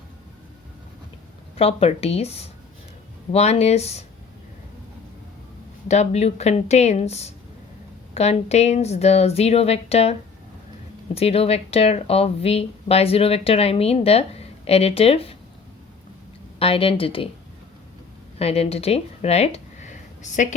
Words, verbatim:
properties. One is W contains contains the zero vector zero vector of V. By zero vector I mean the additive identity identity right? Second